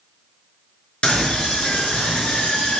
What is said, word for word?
(no speech)